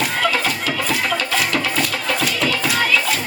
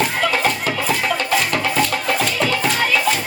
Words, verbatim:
(no speech)